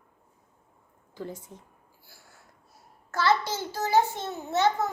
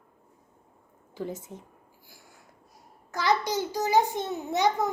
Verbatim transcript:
துளசி. காட்டில் துளசியும் வேப்ப